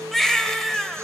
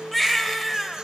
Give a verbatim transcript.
(no speech)